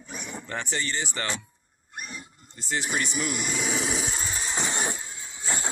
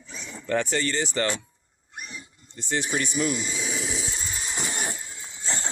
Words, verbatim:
But I tell you this though, this is pretty smooth.